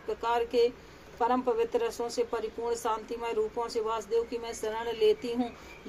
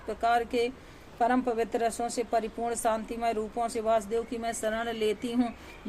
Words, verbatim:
प्रकार के परम पवित्र रसों से परिपूर्ण शांतिमय रूपों से वासुदेव की मैं शरण लेती हूँ।